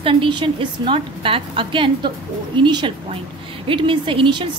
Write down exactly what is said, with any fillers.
condition is not back again the initial point. It means the initial